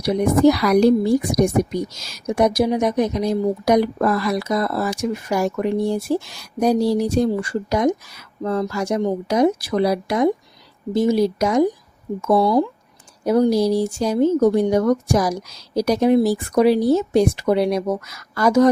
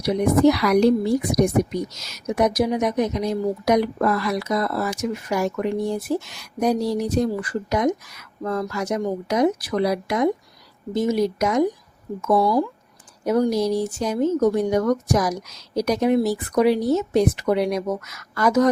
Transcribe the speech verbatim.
চলে এসেছি Halim mix recipe. তো তার জন্য দেখো এখানে মুগ ডাল হালকা আছে ফ্রাই করে নিয়েছি, দেন নিয়ে নিয়েছি মুসুর ডাল, ভাজা মুগ ডাল, ছোলার ডাল, বিউলির ডাল, গম এবং নিয়ে নিয়েছি আমি গোবিন্দভোগ চাল। এটাকে আমি মিক্স করে নিয়ে পেস্ট করে নেব। আধ